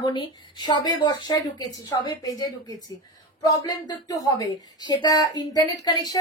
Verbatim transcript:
মনি সবে বর্ষায় ঢুকেছি, সবে পেজে ঢুকেছি, প্রবলেম তো একটু হবে, সেটা ইন্টারনেট কানেকশন